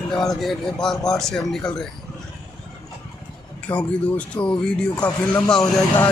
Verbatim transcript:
वाला गेट है, बार बार से हम निकल रहे हैं क्योंकि दोस्तों वीडियो काफ़ी लंबा हो जाएगा।